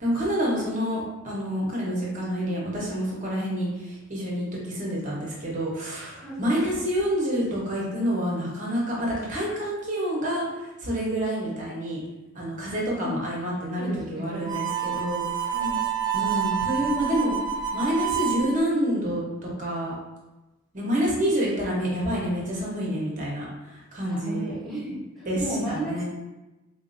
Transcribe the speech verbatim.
でもカナダもその、あの、彼の実家のエリア、私もそこら辺に一緒に一時住んでたんですけど、マイナスよんじゅうとか行くのはなかなか、まあ、だから体感気温がそれぐらいみたいに、あの、風とかも相まってなる時はあるんですけど、うん、真冬場でもマイナスじゅう何度とか、ね、マイナスにじゅういったらね、やばいね、めっちゃ寒いねみたいな感じはい。でもうマイナスしたね。